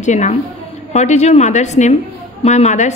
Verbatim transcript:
যে নাম, what is your mother's name? My mother's